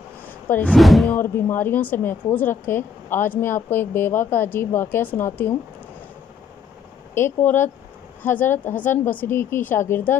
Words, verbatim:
परेशानियों और बीमारियों से महफूज रखे। आज मैं आपको एक बेवा का अजीब वाक़या सुनाती हूँ। एक औरत हज़रत हसन बसरी की शागिर्दा